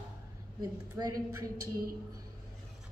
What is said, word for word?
with very pretty